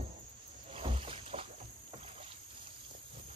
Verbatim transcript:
(no speech)